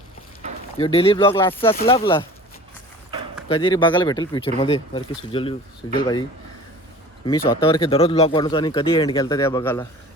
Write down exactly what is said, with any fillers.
यो daily blog लास्टचा असला आपला, कधीतरी बघायला भेटेल फ्युचरमध्ये. तर की सुजल सुजल भाई मी स्वतःवर की दररोज ब्लॉग बनवतो आणि कधी एंड केला तर त्या बघायला.